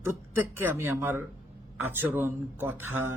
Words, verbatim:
প্রত্যেককে আমি আমার আচরণ, কথা